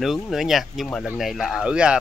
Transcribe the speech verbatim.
nướng nữa nha. Nhưng mà lần này là ở